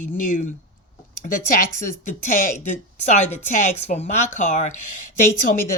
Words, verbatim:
knew the taxes, the tag, the sorry, the tags for my car, they told me that